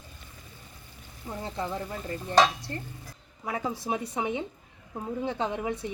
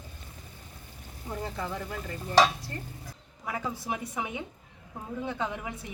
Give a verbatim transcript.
முருங்கைக்காய் வறுவல் ரெடி ஆகிடுச்சு. வணக்கம் சுமதி சமையல். இப்போ முருங்கைக்காய் வறுவல் செய்ய